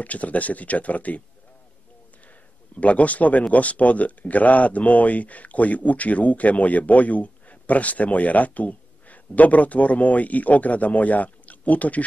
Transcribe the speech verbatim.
četrdeset četvrti Blagosloven Gospod, grad moj, koji uči ruke moje boju, prste moje ratu, dobrotvor moj i ograda moja, utočište